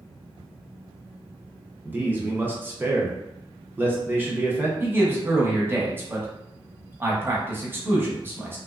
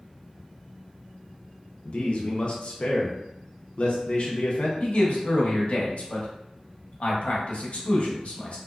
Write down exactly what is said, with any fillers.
These we must spare, lest they should be offended. He gives earlier dates, but I practice exclusions myself.